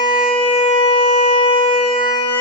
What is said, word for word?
(no speech)